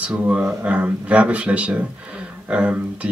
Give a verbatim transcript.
zur ähm, Werbefläche, ähm, die